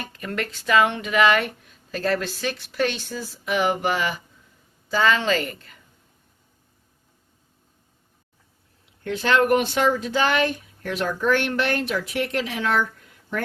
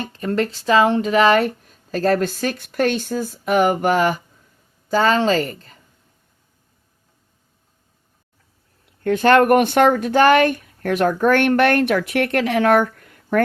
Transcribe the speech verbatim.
in Big Stone today. They gave us six pieces of uh, thigh leg. Here's how we're going to serve it today. Here's our green beans, our chicken, and our